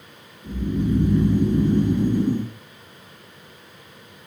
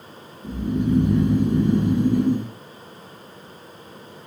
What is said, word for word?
(no speech)